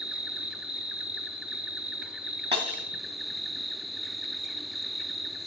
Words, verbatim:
(no speech)